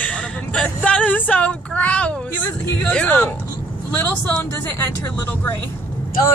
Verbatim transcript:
that, that is so gross. He was. He goes. Ew. Um, Little Sloan doesn't enter Little Gray.